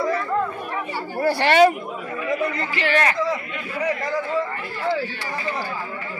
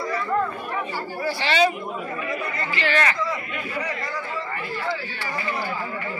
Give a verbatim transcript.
Không. Kia.